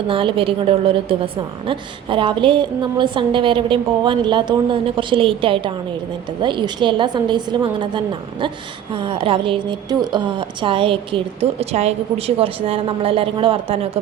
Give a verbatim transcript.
നാല് പേരും കൂടെ ഉള്ളൊരു ദിവസമാണ്. രാവിലെ നമ്മൾ സൺഡേ വേറെ എവിടെയും പോകാനില്ലാത്തതുകൊണ്ട് തന്നെ കുറച്ച് ലേറ്റ് ആയിട്ടാണ് എഴുന്നേറ്റത്. യൂഷ്വലി എല്ലാ സൺഡേസിലും അങ്ങനെ തന്നെയാണ്. രാവിലെ എഴുന്നേറ്റു, ചായയൊക്കെ എടുത്തു. ചായയൊക്കെ കുടിച്ച് കുറച്ച് നേരം നമ്മളെല്ലാവരും കൂടെ വർത്താനമൊക്കെ